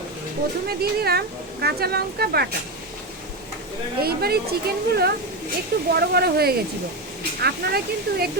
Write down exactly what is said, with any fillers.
প্রথমে দিয়ে দিলাম কাঁচা লঙ্কা বাটা। এইবার এই চিকেনগুলো একটু বড় বড় হয়ে গেছিলো, আপনারা কিন্তু একটু